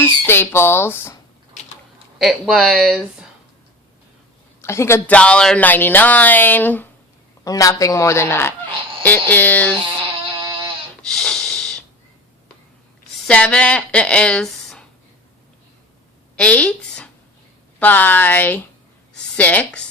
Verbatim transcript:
Staples. It was, I think, a dollar ninety-nine. Nothing more than that. It is shh, seven. It is eight by six.